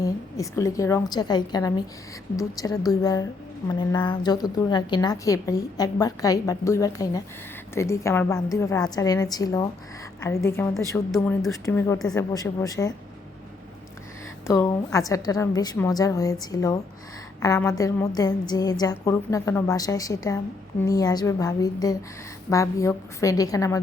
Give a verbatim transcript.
স্কুলে গিয়ে রং চা খাই, কারণ আমি দুধ চাটা দুইবার মানে না যত দূর আর কি না খেয়ে পারি, একবার খাই বাট দুইবার খাই না। তো এদিকে আমার বান্ধবী ব্যাপার আচার এনেছিল, আর এদিকে আমাদের শুদ্ধমণি দুষ্টুমি করতেছে বসে বসে। তো আচারটা বেশ মজার হয়েছিল। আর আমাদের মধ্যে যে যা করুক না কেন বাসায় সেটা নিয়ে আসবে ভাবিদের, ভাবি হোক ফ্রেন্ড। এখানে আমার